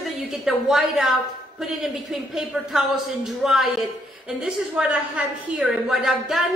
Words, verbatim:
that you get the white out, put it in between paper towels and dry it. And this is what I have here. And what I've done